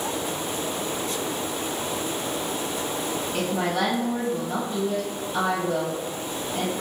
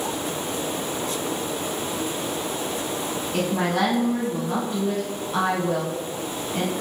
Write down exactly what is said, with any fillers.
If my landlord will not do it, I will. And